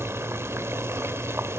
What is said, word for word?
(no speech)